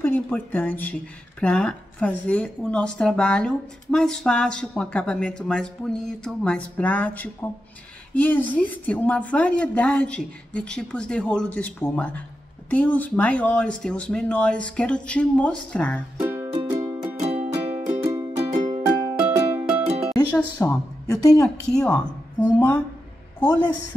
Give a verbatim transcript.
super importante para fazer o nosso trabalho mais fácil, com acabamento mais bonito, mais prático. E existe uma variedade de tipos de rolo de espuma. Tem os maiores, tem os menores, quero te mostrar. Veja só, eu tenho aqui, ó, uma coleção